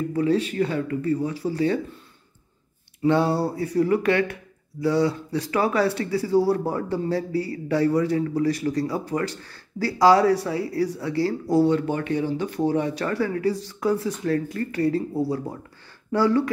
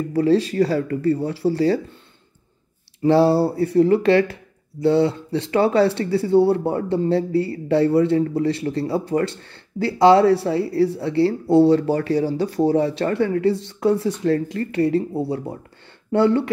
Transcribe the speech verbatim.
bullish, you have to be watchful there. Now if you look at the the stochastic, this is overbought, the M A C D divergent bullish looking upwards. The R S I is again overbought here on the four hour chart, and it is consistently trading overbought. Now look